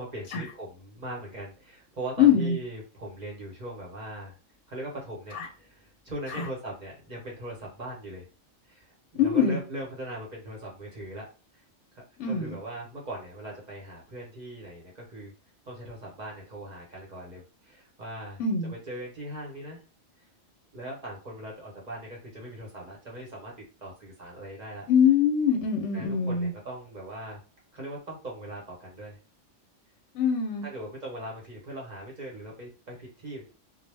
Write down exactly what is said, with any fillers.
เปลี่ยนชีวิตค่ะผมมากเหมือนกันเพราะว่าตอืมอนที่ผมเรียนอยู่ช่วงแบบว่าเขาเรียกว่าประถมเนี่ยค่ะช่วงนั้นเนี่ยค่ะโทรศัพท์เนี่ยยังเป็นโทรศัพท์บ้านอยู่เลยอืแล้วก็มเริ่มเริ่มพัฒนามาเป็นโทรศัพท์มือถือแล้วก็อืมก็คือแบบว่าเมื่อก่อนเนี่ยเวลาจะไปหาเพื่อนที่ไหนเนี่ยก็คือต้องใช้โทรศัพท์บ้านเนี่ยโทรหากันก่อนเลยว่าอืมจะไปเจอกันที่ห้างนี้นะแล้วต่างคนเวลาออกจากบ้านเนี่ยก็คือจะไม่มีโทรศัพท์แล้วจะไม่สามารถติดต่อสื่อสารอะไรได้แล้วอืมอืและทุกคนเนี่ยก็ต้องแบบว่าเขาเรียกว่าต้องตรงเวลาต่อกันด้วย ๆๆอืมถ้าเกิดว่าไม่ตรงเวลาบางทีเพื่อนเราหาไม่เจอหรือเราไปไปผิดที่